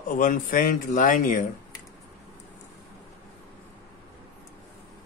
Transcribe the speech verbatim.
one faint line here.